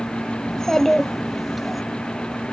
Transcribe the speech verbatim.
Aduh.